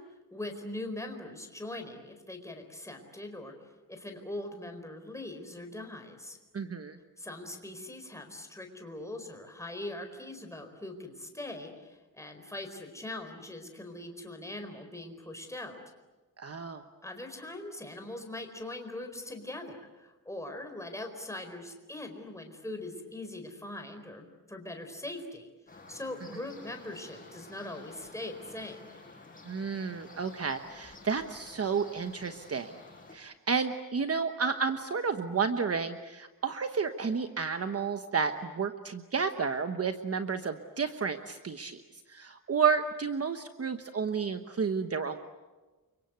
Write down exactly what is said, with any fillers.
with new members joining if they get accepted or if an old member leaves or dies. Mm-hmm. Some species have strict rules or hierarchies about who can stay, and fights or challenges can lead to an animal being pushed out. Oh. Other times, animals might join groups together or let outsiders in when food is easy to find or for better safety. So group membership does not always stay the same. Hmm, okay. That's so interesting. And, you know, I- I'm sort of wondering, are there any animals that work together with members of different species? Or do most groups only include their own?